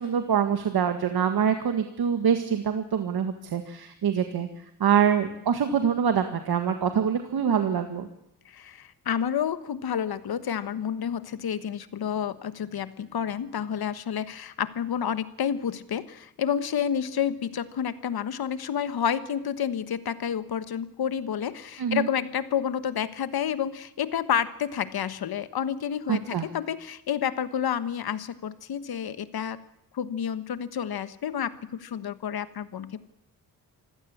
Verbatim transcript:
সুন্দর পরামর্শ দেওয়ার জন্য। আমার এখন একটু বেশ চিন্তামুক্ত মনে হচ্ছে নিজেকে। আর অসংখ্য ধন্যবাদ আপনাকে। আমার কথা বলে খুবই ভালো লাগলো। আমারও খুব ভালো লাগলো যে আমার মনে হচ্ছে যে এই জিনিসগুলো যদি আপনি করেন তাহলে আসলে আপনার বোন অনেকটাই বুঝবে এবং সে নিশ্চয়ই বিচক্ষণ একটা মানুষ। অনেক সময় হয় কিন্তু যে নিজের টাকায় উপার্জন করি বলে হু, হু। এরকম একটা প্রবণতা দেখা দেয় এবং এটা বাড়তে থাকে আসলে। অনেকেরই হয়ে আচ্ছা। থাকে। তবে এই ব্যাপারগুলো আমি আশা করছি যে এটা খুব নিয়ন্ত্রণে চলে আসবে এবং আপনি খুব সুন্দর করে আপনার বোনকে